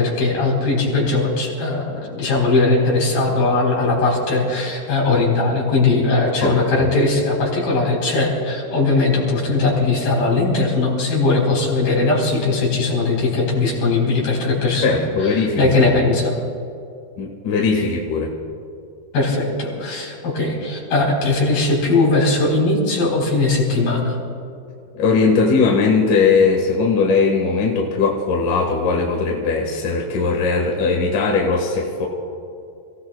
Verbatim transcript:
Perché al principe George, eh, diciamo, lui era interessato alla, alla parte eh, orientale, quindi eh, c'è una caratteristica particolare, c'è ovviamente opportunità di visitarlo all'interno. Se vuole posso vedere dal sito se ci sono dei ticket disponibili per tre persone. Perfetto, lei che ne pensa? Verifichi pure. Perfetto. Ok, uh, preferisce più verso inizio o fine settimana? Orientativamente, secondo lei, il momento più accollato quale potrebbe essere? Perché vorrei evitare grossi